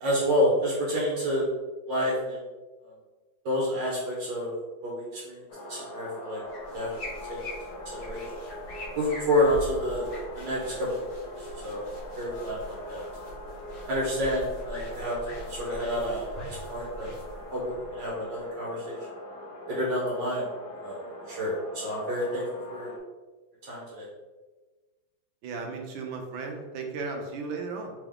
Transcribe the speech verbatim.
as well, just pertaining to life and um, those aspects of what we experienced this year. I feel like we definitely take into consideration moving forward into the, the next couple of years. So very glad about that. I understand like we have to sort of head out at this point, but hopefully we can have another conversation later down the line. Uh, for sure. So I'm very thankful for your time today. Yeah, me too, my friend. Take care and see you later on.